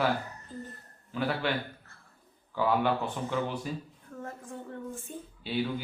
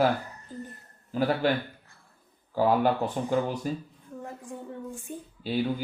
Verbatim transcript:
মনে থাকবে? আল্লাহ কসম করে বলছি, আল্লাহ কসম করে বলছি এই রোগী